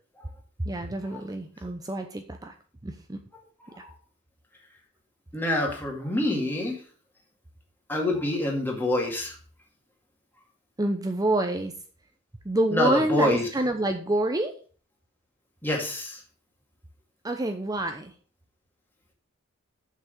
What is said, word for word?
Yeah, definitely. Um, so I take that back. Yeah. Now, for me, I would be in The Voice. And The Voice, the No, The one that is Boys. kind of like gory. Yes. Okay, why?